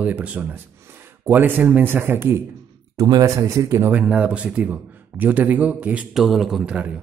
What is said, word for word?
de personas. ¿Cuál es el mensaje aquí? Tú me vas a decir que no ves nada positivo. Yo te digo que es todo lo contrario.